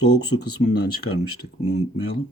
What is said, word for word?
soğuk su kısmından çıkarmıştık. Bunu unutmayalım.